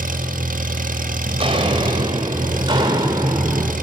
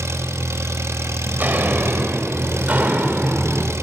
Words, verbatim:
(no speech)